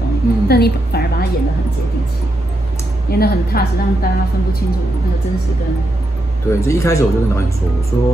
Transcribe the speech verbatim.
嗯，但你反而把它演得很接地气，演得很踏实，让大家分不清楚那个真实跟。对，这一开始我就跟导演说，我说